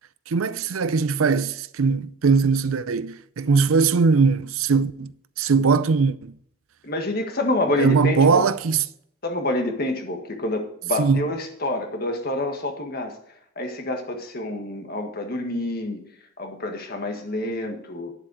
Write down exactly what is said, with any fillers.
Como é que será que a gente faz? Que, pensa nisso daí. É como se fosse um. Se eu, se eu boto um, Imagine que sabe uma é bolinha de uma bola paintball? que. es- Sabe uma bolinha de paintball? Que quando bateu, ela Sim, estoura. Quando ela estoura, ela solta um gás. Aí esse gás pode ser um, algo para dormir, algo para deixar mais lento.